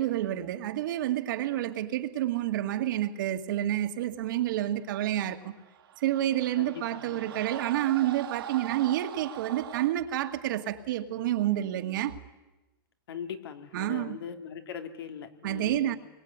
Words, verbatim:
வருது. அதுவே வந்து கடல் வளத்த கெடுத்துருமோன்ற மாதிரி எனக்கு சில நே சில சமயங்கள்ல வந்து கவலையா இருக்கும். சிறு வயதிலேருந்து கண்டிப்பா. பார்த்த ஒரு கடல். ஆனா வந்து பார்த்தீங்கன்னா, இயற்கைக்கு வந்து தன்ன காத்துக்கிற சக்தி எப்பவுமே உண்டு இல்லங்க? கண்டிப்பாங்க. ஆ. அத வந்து மறுக்கிறதுக்கே இல்ல. ம். அதேதான்.